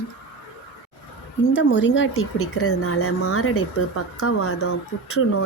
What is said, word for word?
இந்த முருங்கா டீ குடிக்கிறதுனால மாரடைப்பு, பக்கவாதம், புற்றுநோய்